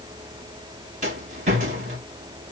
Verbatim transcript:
(no speech)